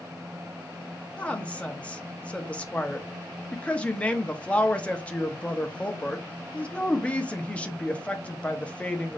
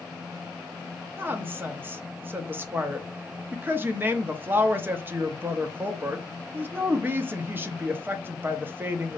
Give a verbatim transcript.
"Nonsense," said the squire. "Because you named the flowers after your brother Colbert, there's no reason he should be affected by the fading